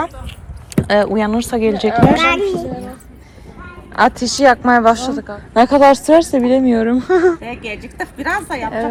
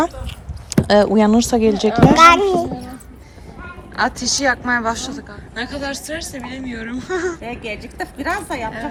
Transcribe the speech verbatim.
Ee, uyanırsa gelecekler. Ateşi yakmaya başladık. Ne kadar sürerse bilemiyorum. Gelecek de biraz da yapacak. Evet.